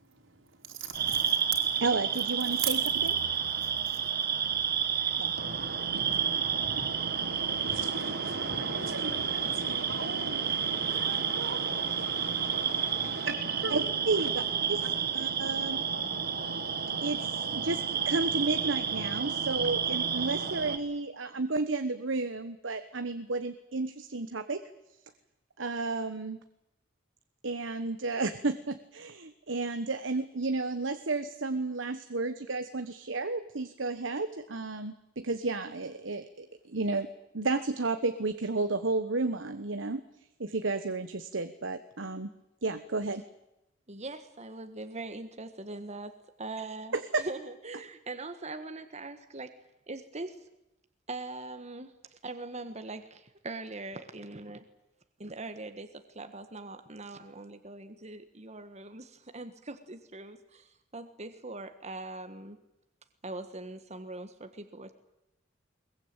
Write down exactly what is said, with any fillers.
Ella, did you want to say something? Okay, you guys. Um, it's just come to midnight now, so in, unless there are any, uh, I'm going to end the room, but I mean, what an interesting topic. Um, and, uh, and, and, you know, unless there's some last words you guys want to share, please go ahead. Um, because yeah, it, it, you know, that's a topic we could hold a whole room on, you know, if you guys are interested, but, um, yeah, go ahead. Yes, I would be very interested in that. Uh, and also I wanted to ask, like, is this, um, I remember like earlier in, uh, in the earlier days of Clubhouse, now, now I'm only going to your rooms and Scotty's rooms, but before um, I was in some rooms where people were